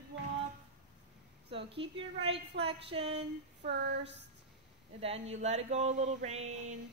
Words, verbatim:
Walk. So keep your right flexion first, and then you let it go a little rein.